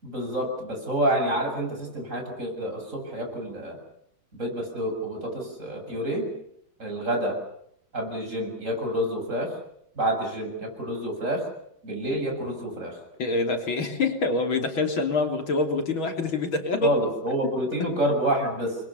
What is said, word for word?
بالظبط. بس هو يعني عارف انت سيستم حياته كده، الصبح ياكل آه، بيض مسلوق وبطاطس آه، بيوريه. الغدا قبل الجيم ياكل رز وفراخ. بعد الجيم ياكل رز وفراخ. بالليل ياكل رز وفراخ. ايه ده في إيه؟ هو ما بيدخلش انواع بروتين، هو بروتين واحد اللي بيدخله. خالص، هو بروتين وكارب واحد بس.